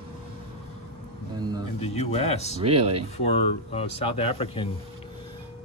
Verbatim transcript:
In, uh, in the U S Really? For uh, South African